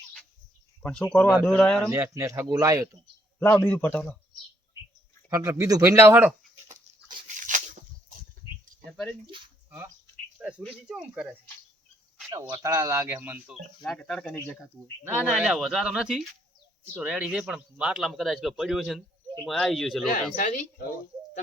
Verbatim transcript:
પણ શું કરવા દોડ આયો નેટ નેટ હાગુ લાયો તો લાવ બીજું ફટાવ લાવ ફટ બીજું ભઈન લાવ હાડો એ પરેજી હા એ સુરીજી કેમ કરે છે ઓતળા લાગે મન તો લાગે તડકે નહીં દેખાતું હોય ના ના એટલે ઓતળા તો નથી ઈ તો રેડી છે પણ માટલામાં કદાચ પડ્યો છે ને તો આવી ગયો છે લોટ સાજી